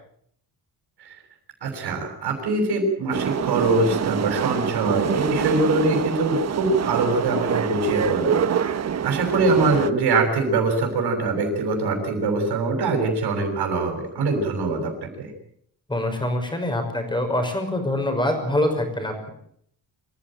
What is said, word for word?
আচ্ছা, আপনি এই যে মাসিক খরচ, তারপর সঞ্চয় এই বিষয়গুলো নিয়ে কিন্তু খুব ভালোভাবে আমাকে বুঝিয়ে বললেন। আশা করি আমার যে আর্থিক ব্যবস্থাপনাটা, ব্যক্তিগত আর্থিক ব্যবস্থাপনাটা আগের চেয়ে অনেক ভালো হবে। অনেক ধন্যবাদ আপনাকে। কোনো সমস্যা নেই। আপনাকেও অসংখ্য ধন্যবাদ। ভালো থাকবেন আপনি।